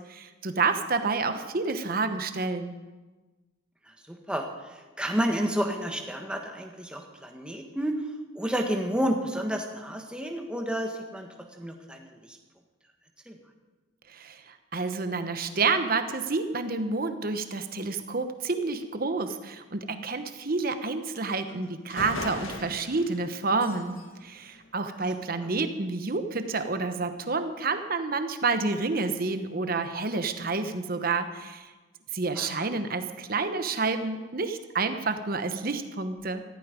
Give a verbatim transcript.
Du darfst dabei auch viele Fragen stellen. Na super. Kann man in so einer Sternwarte eigentlich auch Planeten oder den Mond besonders nah sehen oder sieht man trotzdem nur kleine Lichtpunkte? Erzähl mal. Also in einer Sternwarte sieht man den Mond durch das Teleskop ziemlich groß und erkennt viele Einzelheiten wie Krater und verschiedene Formen. Auch bei Super. Planeten wie Jupiter oder Saturn kann man manchmal die Ringe sehen oder helle Streifen sogar. Sie Aha. erscheinen als kleine Scheiben, nicht einfach nur als Lichtpunkte.